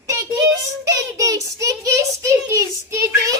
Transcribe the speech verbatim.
Dikiş dikiş dikiş dikiş dikiş.